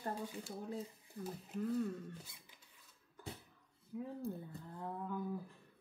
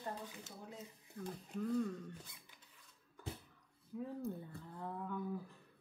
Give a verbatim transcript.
Tapos ito ulit. Mm-hmm. Yun lang.